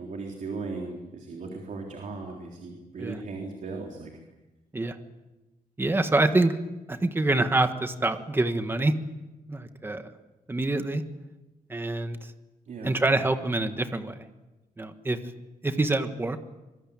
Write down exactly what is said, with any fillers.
what he's doing. Is he looking for a job? Is he really Yeah. paying his bills? Like, Yeah. Yeah, so I think I think you're gonna have to stop giving him money, like, uh, immediately, and yeah, and try to help him in a different way. You know, if if he's out of work,